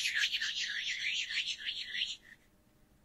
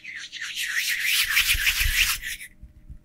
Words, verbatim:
(no speech)